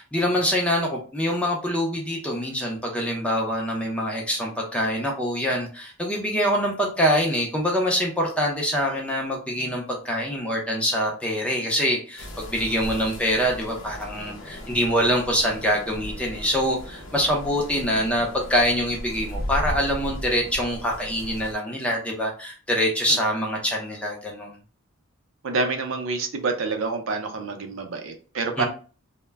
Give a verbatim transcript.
'Di naman sa inaano ko, yung mga pulubi dito minsan 'pag halimbawa na may mga ekstrang pagkain ako, 'yan, nagbibigay ako ng pagkain, eh. Kumbaga mas importante sa'kin na magbigay ng pagkain more than sa pera, eh. Kasi 'pag binigyan mo ng pera 'di ba parang hindi mo alam kung saan gagamitin, eh. So, mas mabuti na na pagkain yung ibigay mo para alam mong diretsong kakainin na lang nila 'di ba, diretso sa mga tiyan nila, gano'n. Madami namang ways 'di ba talaga kung paano ka maging mabait. Pero Hmm.